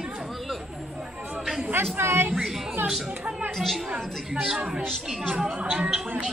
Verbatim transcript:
That's right. Really awesome. Did you know that you can swim at Skis in up to twenty